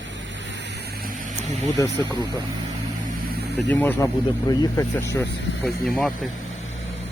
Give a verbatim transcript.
І буде все круто. Тоді можна буде проїхатися, щось познімати.